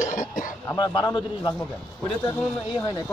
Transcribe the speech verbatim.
আমরা বানানো জিনিস ভাঙবো কেন? ওইটা তো এখন এই হয় না।